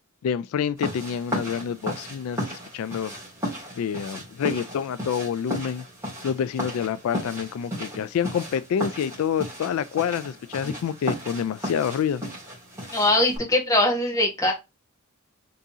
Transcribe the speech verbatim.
De enfrente tenían unas grandes bocinas escuchando eh, reggaetón a todo volumen. Los vecinos de a la par también como que, que hacían competencia y todo, toda la cuadra se escuchaba así como que con demasiado ruido. Wow, ¿y tú que trabajas desde casa?